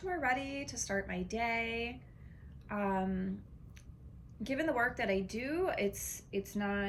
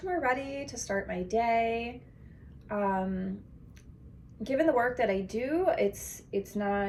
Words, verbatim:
We're ready to start my day. Um, given the work that I do, it's it's not